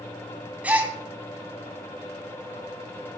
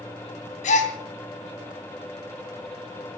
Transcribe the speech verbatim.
(no speech)